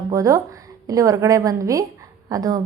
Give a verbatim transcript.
ಆಗ್ಬೋದು. ಇಲ್ಲಿ ಹೊರಗಡೆ ಬಂದ್ವಿ. ಅದು